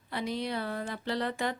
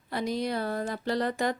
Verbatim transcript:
आणि आपल्याला त्यात